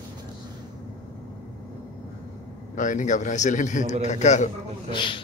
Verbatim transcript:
No, ini nggak berhasil ini, gagal.